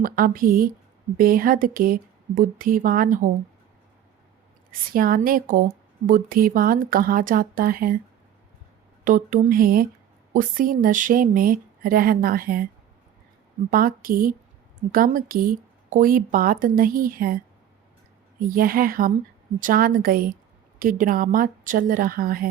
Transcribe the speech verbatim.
अभी बेहद के बुद्धिवान हो। सियाने को बुद्धिवान कहा जाता है, तो तुम्हें उसी नशे में रहना है। बाकी गम की कोई बात नहीं है। यह हम जान गए कि ड्रामा चल रहा है।